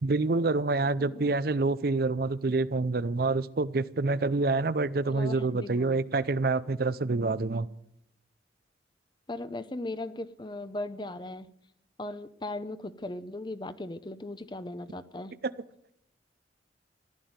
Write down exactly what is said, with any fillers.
बिल्कुल करूंगा यार, जब भी ऐसे लो फील करूंगा तो तुझे ही फोन करूंगा, और उसको गिफ्ट में कभी आया ना बर्थडे तो मुझे हाँ जरूर बताइए, और बिल्कुल। एक पैकेट मैं अपनी तरफ से भिजवा दूंगा। पर वैसे मेरा गिफ्ट बर्थडे आ रहा है, और पैड मैं खुद खरीद लूंगी, बाकी देख ले तू मुझे क्या देना चाहता है।